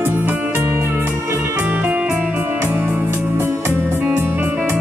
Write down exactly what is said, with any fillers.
(no speech)